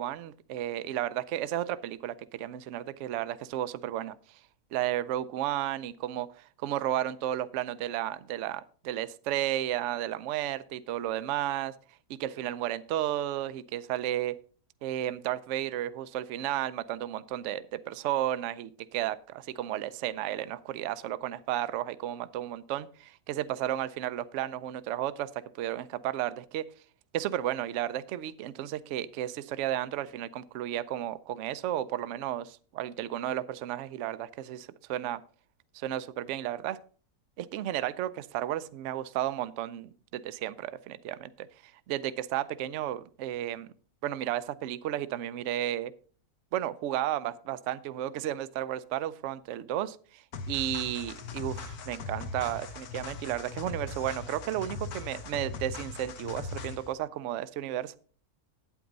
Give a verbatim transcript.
One, eh, y la verdad es que esa es otra película que quería mencionarte que la verdad es que estuvo súper buena. La de Rogue One y cómo, cómo robaron todos los planos de la, de la, de la estrella, de la muerte y todo lo demás, y que al final mueren todos, y que sale eh, Darth Vader justo al final matando un montón de, de personas, y que queda así como la escena, él en la oscuridad solo con espada roja y cómo mató un montón, que se pasaron al final los planos uno tras otro hasta que pudieron escapar. La verdad es que es súper bueno y la verdad es que vi entonces que, que esta historia de Andor al final concluía como con eso o por lo menos al- de alguno de los personajes y la verdad es que sí su- suena suena súper bien y la verdad es que en general creo que Star Wars me ha gustado un montón desde siempre definitivamente. Desde que estaba pequeño, eh, bueno, miraba estas películas y también miré, bueno, jugaba bas- bastante un juego que se llama Star Wars Battlefront, el dos y, y uf, me encanta definitivamente. Y la verdad es que es un universo bueno. Creo que lo único que me, me desincentivó a estar viendo cosas como de este universo